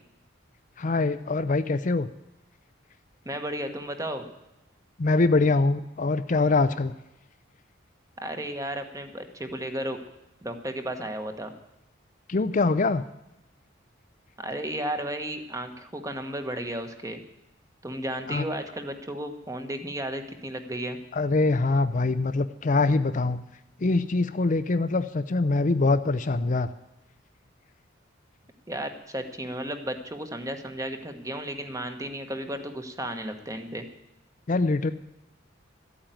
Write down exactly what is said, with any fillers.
हाय। और भाई कैसे हो? मैं बढ़िया, तुम बताओ। मैं भी बढ़िया हूँ। और क्या हो रहा है आजकल? अरे यार, अपने बच्चे को लेकर डॉक्टर के पास आया हुआ था। क्यों, क्या हो गया? अरे यार भाई, आंखों का नंबर बढ़ गया उसके। तुम जानते ही आ, हो आजकल बच्चों को फोन देखने की आदत कितनी लग गई है। अरे हाँ भाई, मतलब क्या ही बताऊँ। इस चीज़ को लेके मतलब सच में मैं भी बहुत परेशान हूँ यार। यार सच्ची में, मतलब बच्चों को समझा समझा के थक गया हूँ, लेकिन मानते ही नहीं है। कभी कभार तो गुस्सा आने लगता है इन पे। यार लिटर